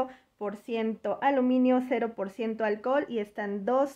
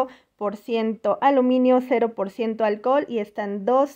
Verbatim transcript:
por ciento aluminio, cero por ciento alcohol y están dos